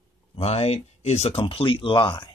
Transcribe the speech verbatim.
right, is a complete lie.